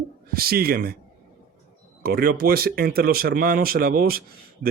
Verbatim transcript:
sígueme. Corrió pues entre los hermanos la voz de